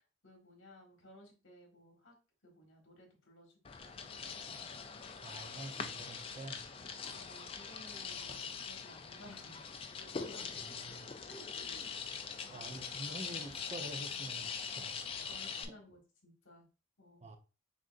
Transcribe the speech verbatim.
그 뭐냐 뭐 결혼식 때 뭐 학 그 뭐냐 노래도 불러주고. 아, 결혼식 때. 아, 감독님이 축가를 해주시는. 엄청난 거지 진짜. 어. 와.